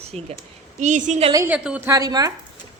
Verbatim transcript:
single ઈ single લઈ લે તું થાળીમાં